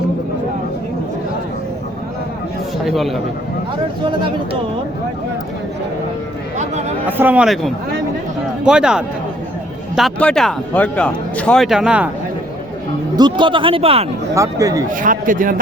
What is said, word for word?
শাহিওয়াল গাভী। আসসালামু আলাইকুম। কয় দাঁত? দাঁত কয়টা? ছয়টা। ছয়টা না? দুধ কতখানি পান? সাত কেজি। সাত কেজি না?